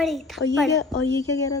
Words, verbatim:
और ये क्या और ये क्या कह रहा